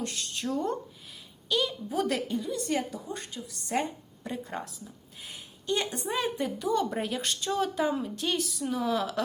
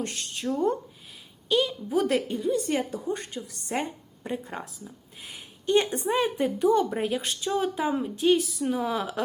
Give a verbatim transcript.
дощу, і буде ілюзія того, що все прекрасно. І, знаєте, добре, якщо там дійсно